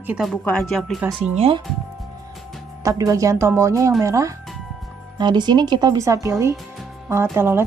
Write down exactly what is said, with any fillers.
Kita buka aja aplikasinya. Tap di bagian tombolnya yang merah. Nah, di sini kita bisa pilih uh, telolet